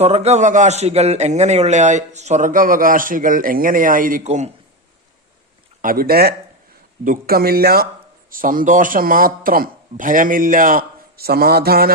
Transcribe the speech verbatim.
സ്വർഗാവകാശികൾ എങ്ങനെയുള്ള സ്വർഗാവകാശികൾ എങ്ങനെയായിരിക്കും? അവിടെ ദുഃഖമില്ല, സന്തോഷം മാത്രം, ഭയമില്ല, സമാധാനം